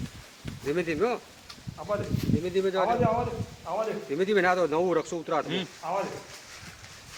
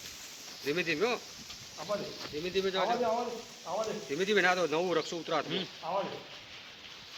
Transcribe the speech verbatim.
ધીમે ધીમે હો આવા દે ધીમે ધીમે જાવ આવા દે આવા દે આવા દે ધીમે ધીમે ના તો નવું રક્ષો ઉતરાત આવા દે